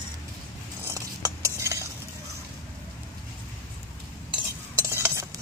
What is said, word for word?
(no speech)